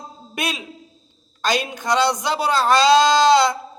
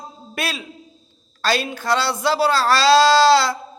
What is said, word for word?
বিল আইন খারা যাবর আ